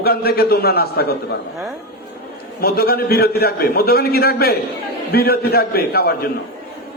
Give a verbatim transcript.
ওখান থেকে তোমরা নাস্তা করতে পারবে। হ্যাঁ, মধ্যখানে বিরতি রাখবে, মধ্যখানে কি রাখবে? বিরতি রাখবে খাবার জন্য।